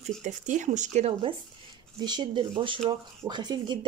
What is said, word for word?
في التفتيح، مش كده وبس، بيشد البشرة وخفيف جدا